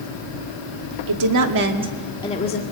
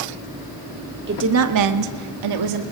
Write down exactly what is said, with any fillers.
It did not mend, and it was